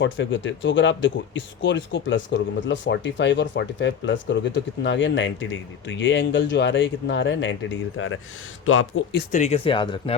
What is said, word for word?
Forty five होते हैं। तो अगर आप देखो इसको और इसको प्लस करोगे मतलब फोर्टी फाइव और फोर्टी फाइव प्लस करोगे तो कितना आ गया नाइन्टी डिग्री। तो ये एंगल जो आ रहा है कितना आ रहा है नाइन्टी डिग्री का आ रहा है। तो आपको इस तरीके से याद रखना है।